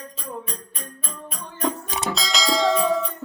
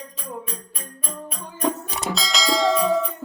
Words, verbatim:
(no speech)